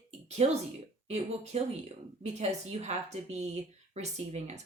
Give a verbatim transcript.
it kills you. It will kill you because you have to be receiving as